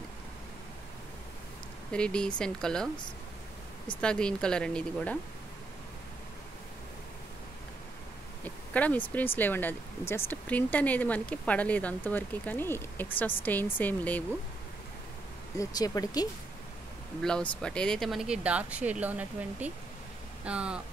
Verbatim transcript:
Very decent colours, పిస్తా green colour అండి ఇది కూడా. ఎక్కడ మిస్ప్రింట్స్ లేవండి, అది జస్ట్ ప్రింట్ అనేది మనకి పడలేదు అంతవరకు, కానీ ఎక్స్ట్రా స్టెయిన్స్ ఏం లేవు. ఇది వచ్చేప్పటికి బ్లౌజ్ పార్ట్, ఏదైతే మనకి డార్క్ షేడ్లో ఉన్నటువంటి